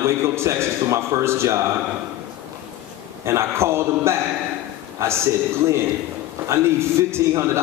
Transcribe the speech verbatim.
Waco, Texas for my first job, and I called him back. I said, Glenn, I need fifteen hundred dollars.